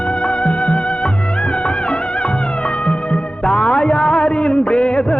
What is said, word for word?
தாயாரின் வேத